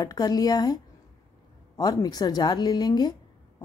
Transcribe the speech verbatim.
cut कर लिया है और मिक्सर जार ले लेंगे